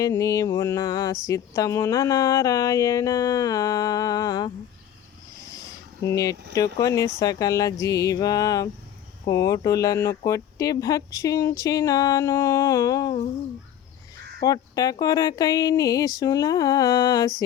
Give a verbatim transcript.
నీవు నా చిత్తమున నారాయణ నెట్టుకొని సకల జీవ కోటులను కొట్టి భక్షించినాను పొట్ట కొరకై నీసులా